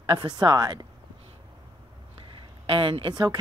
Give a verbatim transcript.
a facade. And it's okay.